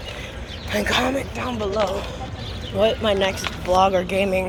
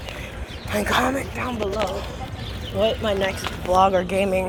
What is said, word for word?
And comment down below what my next vlog or gaming